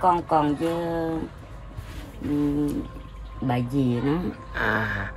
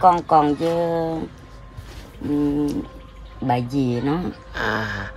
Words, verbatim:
con còn với bà dì nó à